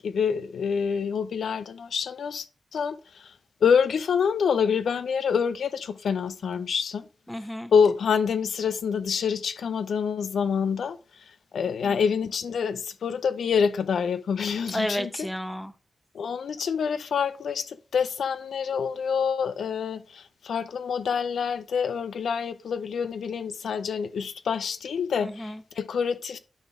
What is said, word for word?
gibi e, hobilerden hoşlanıyorsan örgü falan da olabilir. Ben bir ara örgüye de çok fena sarmıştım. Hı hı. O pandemi sırasında dışarı çıkamadığımız zamanda e, yani evin içinde sporu da bir yere kadar yapabiliyordum Evet çünkü. ya. Onun için böyle farklı işte desenleri oluyor, e, farklı modellerde örgüler yapılabiliyor. Ne bileyim sadece hani üst baş değil Hı de hı. dekoratif